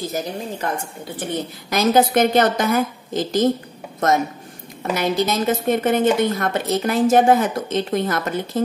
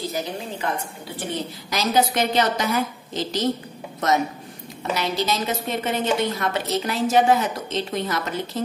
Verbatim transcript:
Second में निकाल सकते हैं। तो चलिए नाइन का स्क्वायर क्या होता है एटी वन। अब नाइन्टी नाइन का स्क्वायर करेंगे तो यहाँ पर एक नाइन ज्यादा है तो एट को यहाँ पर लिखेंगे।